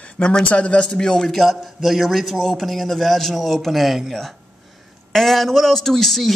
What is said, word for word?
Remember, inside the vestibule, we've got the urethral opening and the vaginal opening. And what else do we see